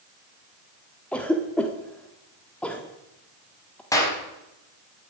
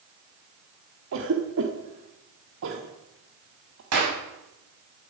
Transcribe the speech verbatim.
(no speech)